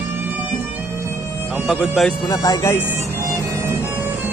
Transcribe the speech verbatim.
Ang pagod vibes muna tayo guys.